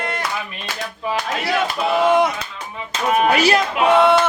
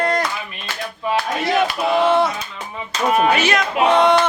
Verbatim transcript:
Ayyappa Ayyappa